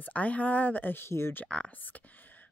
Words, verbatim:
I have a huge ask.